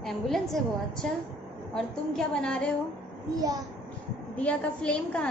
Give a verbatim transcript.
Ambulance है वो? अच्छा, और तुम क्या बना रहे हो? दिया। दिया का फ्लेम कहाँ